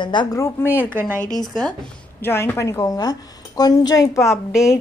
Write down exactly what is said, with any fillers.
இந்த குரூப்மே இருக்குது நைட்டிஸ்க்கு ஜாயின் பண்ணிக்கோங்க கொஞ்சம் இப்போ அப்டேட்